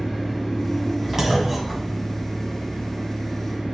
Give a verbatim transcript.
(no speech)